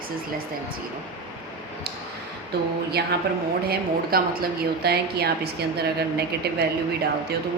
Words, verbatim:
is less than zero। तो यहाँ पर मोड है, मोड का मतलब ये होता है कि आप इसके अंदर अगर नेगेटिव वैल्यू भी डालते हो तो वो